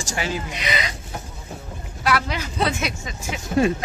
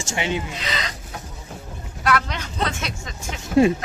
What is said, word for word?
चाहिए भी आप मेरा मुंह देख सकते हैं।